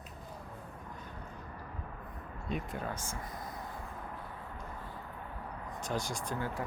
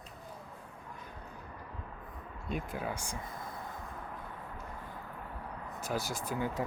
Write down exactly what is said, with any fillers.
І тераса. Ця частина